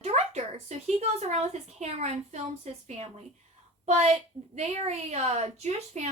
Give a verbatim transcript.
director. So he goes around with his camera and films his family. But they are a uh, Jewish family.